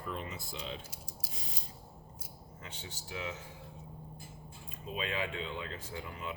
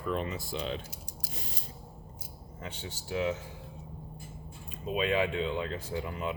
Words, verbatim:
pearl on this side. That's just uh, the way I do it. Like I said, I'm not